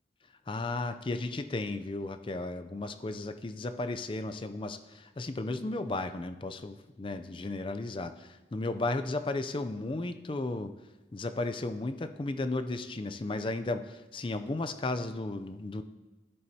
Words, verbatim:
Ah, aqui a gente tem, viu, Raquel? Algumas coisas aqui desapareceram, assim, algumas, assim, pelo menos no meu bairro, né? Não posso, né, generalizar. No meu bairro desapareceu muito, desapareceu muita comida nordestina, assim, mas ainda, sim, algumas casas do, do, do